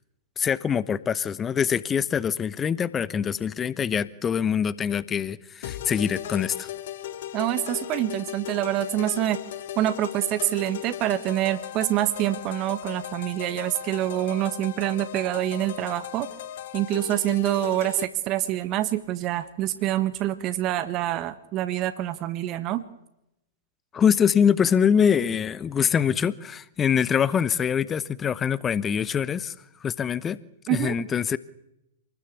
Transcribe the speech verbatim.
sea como por pasos, ¿no? Desde aquí hasta dos mil treinta, para que en dos mil treinta ya todo el mundo tenga que seguir con esto. No, está súper interesante, la verdad, se me hace una propuesta excelente para tener pues más tiempo, ¿no? Con la familia. Ya ves que luego uno siempre anda pegado ahí en el trabajo, incluso haciendo horas extras y demás, y pues ya descuida mucho lo que es la, la, la vida con la familia, ¿no? Justo, sí, en lo personal me gusta mucho. En el trabajo donde estoy ahorita estoy trabajando cuarenta y ocho horas, justamente. Ujú. Entonces,